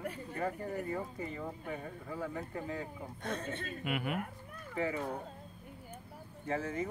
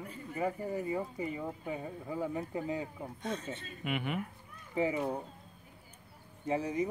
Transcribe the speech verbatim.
Gracias a Dios que yo pues solamente me descompuse. Uh-huh. Pero ya le digo